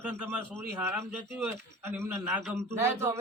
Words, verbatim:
તમારે સોરી હારામ જતી હોય અને એમને ના ગમતું હોય તો